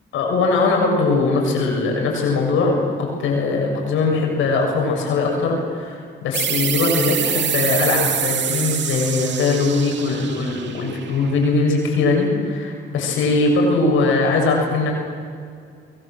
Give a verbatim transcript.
آه، وانا انا برضو نفس ال... نفس الموضوع. كنت كنت زمان بحب اخرج مع اصحابي اكتر، بس دلوقتي بقيت بحب العب جيمز زي فالو ليج وال... وال... وال- والفيديو جيمز الكتيره دي. بس برضو عايز اعرف منك